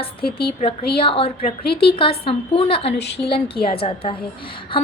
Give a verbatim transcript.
स्थिति, प्रक्रिया और प्रकृति का संपूर्ण अनुशीलन किया जाता है। हम